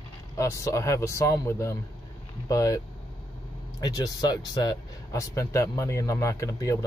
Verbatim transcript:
a, I have a psalm with them, but it just sucks that I spent that money and I'm not going to be able to